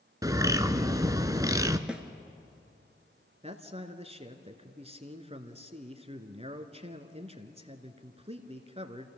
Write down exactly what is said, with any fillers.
That side of the ship that could be seen from the sea through the narrow channel entrance had been completely covered